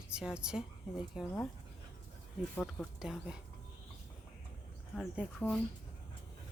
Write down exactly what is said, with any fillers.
ইচ্ছে আছে, এদেরকে আবার রিপোর্ট করতে হবে। আর দেখুন